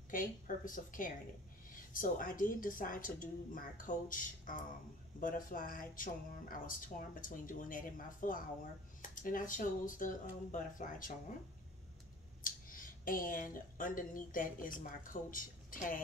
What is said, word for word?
okay? Purpose of carrying it. So I did decide to do my Coach um, butterfly charm. I was torn between doing that and my flower, and I chose the um, butterfly charm. And underneath that is my Coach tag.